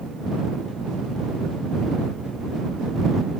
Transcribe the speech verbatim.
(no speech)